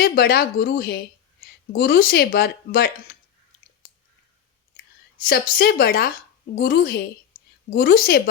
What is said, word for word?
बड़ा गुरु है, गुरु से बर, बर, सबसे बड़ा गुरु है, गुरु से